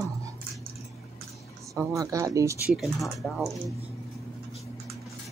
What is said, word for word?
So I got these chicken hot dogs.